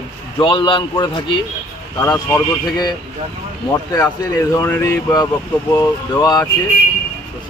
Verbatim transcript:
জল দান করে থাকি, তারা স্বর্গ থেকে মর্তে আসেন এই ধরনেরই বক্তব্য দেওয়া আছে।